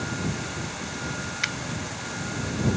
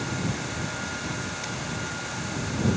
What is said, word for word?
(no speech)